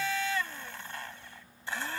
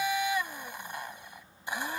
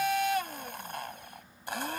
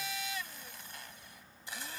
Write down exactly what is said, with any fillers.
(no speech)